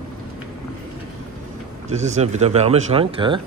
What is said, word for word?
Das ist dann wieder Wärmeschrank, hä?